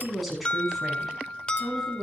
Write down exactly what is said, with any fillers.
He was a true friend. Jonathan